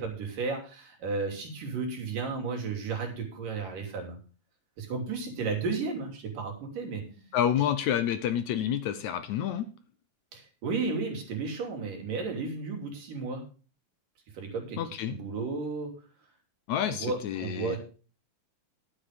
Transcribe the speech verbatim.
capable de faire, heu: «Si tu veux, tu viens, moi je j'arrête de courir derrière les femmes». Parce qu'en plus, c'était la deuxième, hein, je t'ai pas raconté, mais Bah, au moins tu as mais tu as mis tes limites assez rapidement, hein? oui, oui, mais c'était méchant, mais mais elle, elle est venue au bout de six mois. Parce qu'il fallait quand même qu'elle quitte son OK. boulot, Ouais, qu'on voit qu'on voit c'était